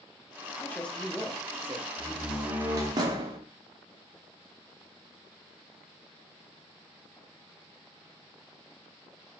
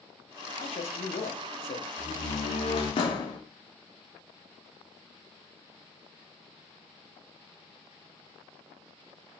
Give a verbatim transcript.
I trust you will, sir.